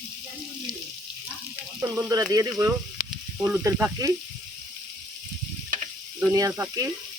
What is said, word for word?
বন্ধুরা দিয়ে দিব হলুদের ফাঁকি, ধনিয়ার ফাঁকি,